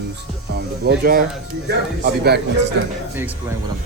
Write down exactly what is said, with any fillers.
Um, the blow dryer. I'll be back once it's done. Let me explain what I'm